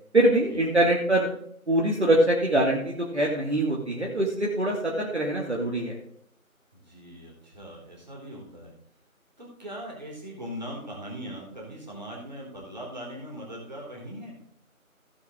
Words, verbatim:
फिर भी इंटरनेट पर पूरी सुरक्षा की गारंटी तो खैर नहीं होती है, तो इसलिए थोड़ा सतर्क रहना ज़रूरी है। जी, अच्छा, ऐसा भी होता है। तो क्या ऐसी गुमनाम कहानियाँ कभी समाज में बदलाव लाने में मददगार रही हैं?